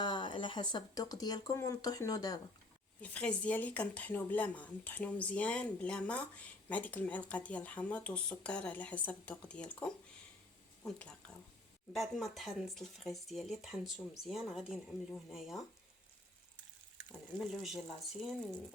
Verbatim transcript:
على حسب الذوق ديالكم ونطحنوا دابا. الفريز ديالي كنطحنوه بلا ماء، نطحنوه مزيان بلا ماء مع ديك المعلقه ديال الحامض والسكر على حسب الذوق ديالكم ونتلاقاو. بعد ما طحنت الفريز ديالي طحنته مزيان غادي نعملو هنايا، غنعملو جيلاتين